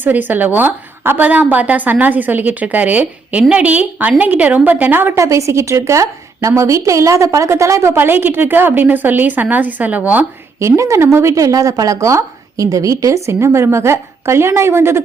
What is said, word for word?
ஈஸ்வரி சொல்லவும் அப்பதான் பார்த்தா சன்னாசி சொல்லிக்கிட்டு இருக்காரு, என்னடி அண்ணன்கிட்ட ரொம்ப தெனாவட்டா பேசிக்கிட்டு இருக்க, நம்ம வீட்டுல இல்லாத பழக்கத்தெல்லாம் இப்ப பழகிக்கிட்டு இருக்க அப்படின்னு சொல்லி சன்னாசி சொல்லவும், என்னங்க நம்ம வீட்டுல இல்லாத பழக்கம், இந்த வீட்டு சின்ன மருமக கல்யாணம் ஆகி வந்தது